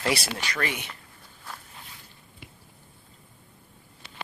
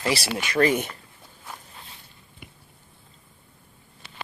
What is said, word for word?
facing the tree.